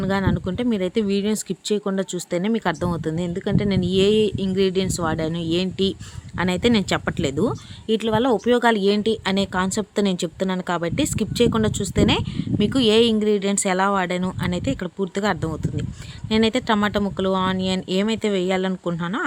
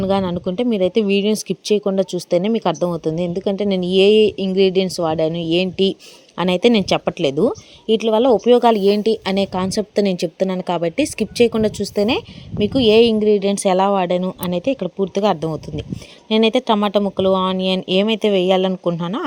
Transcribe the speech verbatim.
అని అనుకుంటే మీరైతే వీడియోని స్కిప్ చేయకుండా చూస్తేనే మీకు అర్థమవుతుంది. ఎందుకంటే నేను ఏ ఇంగ్రీడియంట్స్ వాడాను ఏంటి అని అయితే నేను చెప్పట్లేదు. వీటి వల్ల ఉపయోగాలు ఏంటి అనే కాన్సెప్ట్తో నేను చెప్తున్నాను కాబట్టి స్కిప్ చేయకుండా చూస్తేనే మీకు ఏ ఇంగ్రీడియంట్స్ ఎలా వాడాను అని అయితే ఇక్కడ పూర్తిగా అర్థమవుతుంది. నేనైతే టమాటా ముక్కలు, ఆనియన్ ఏమైతే వేయాలనుకుంటున్నానో